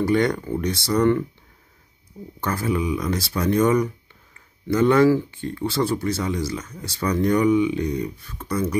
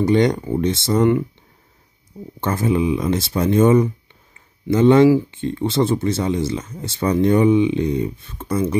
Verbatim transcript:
anglais ou descendre ou faire en espagnol dans langue qui ou sens plus à l'aise là espagnol et anglais